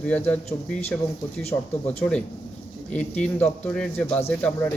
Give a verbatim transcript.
দুই হাজার চব্বিশ এবং পঁচিশ অর্থ বছরে এই তিন দপ্তরের যে বাজেট আমরা